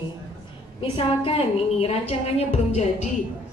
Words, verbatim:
Misalkan ini rancangannya belum jadi,